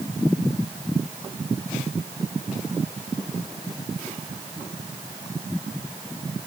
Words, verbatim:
(no speech)